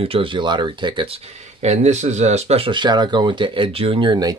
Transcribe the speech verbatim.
New Jersey Lottery tickets. And this is a special shout out going to Ed Junior,